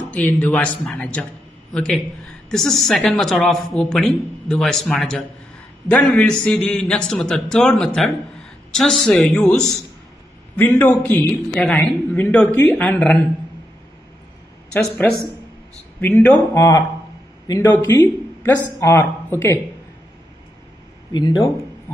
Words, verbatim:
in device manager. Okay, this is second method of opening device manager. Then we will see the next method, third method. Just uh, use window key again, window key and run. Just press window R, window key plus R. Okay, window